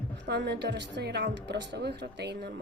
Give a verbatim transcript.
Головне до раунд просто виграти і нормально.